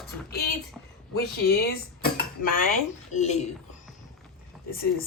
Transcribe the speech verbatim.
to eat, which is my liver. This is